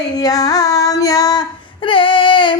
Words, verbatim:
રે